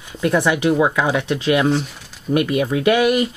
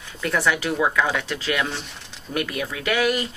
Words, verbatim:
because I do work out at the gym maybe every day.